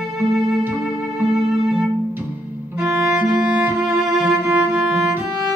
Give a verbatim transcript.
(no speech)